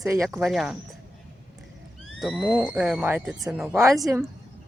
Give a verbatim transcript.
Це як варіант. Тому е, майте це на увазі.